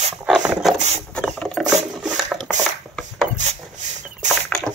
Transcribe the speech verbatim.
(no speech)